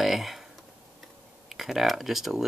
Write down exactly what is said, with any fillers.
I cut out just a little